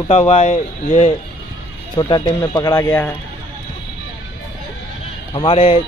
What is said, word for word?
टूटा हुआ है, ये छोटा टीम में पकड़ा गया है। हमारे